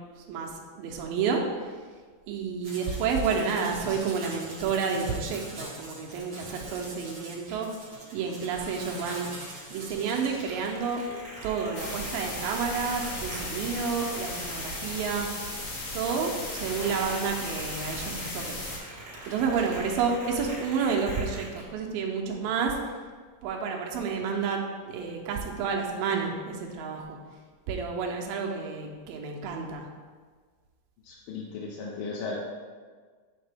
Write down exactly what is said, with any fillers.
más de sonido. Y después, bueno, nada, soy como la mentora del proyecto, como que tengo que hacer todo el seguimiento y en clase ellos van diseñando y creando todo, la puesta de cámara, el sonido, la fotografía, todo según la banda que a ellos les toque. Entonces, bueno, por eso, eso es uno de los proyectos. Después estoy en muchos más, bueno, por eso me demanda eh, casi toda la semana ese trabajo. Pero bueno, es algo que, que me encanta. Súper interesante, o sea,